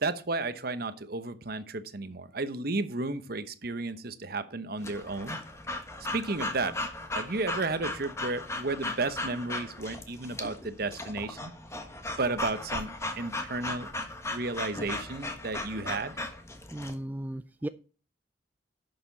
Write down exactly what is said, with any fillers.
That's why I try not to overplan trips anymore. I leave room for experiences to happen on their own. Speaking of that, have you ever had a trip where, where the best memories weren't even about the destination, but about some internal realization that you had? Mm, yeah,